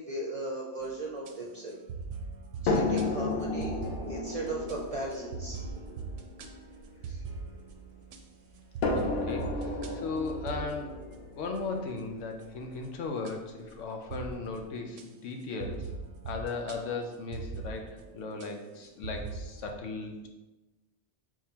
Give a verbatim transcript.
a version of themselves, chanting harmony instead of comparisons. Okay. So, and one more thing that in introverts, if you often notice details other others miss, right? Lo- Like like subtle